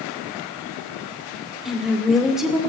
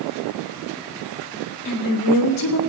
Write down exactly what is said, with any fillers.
And the real Jimmy